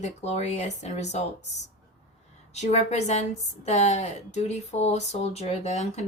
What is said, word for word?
the glorious and results. She represents the dutiful soldier, the unconditional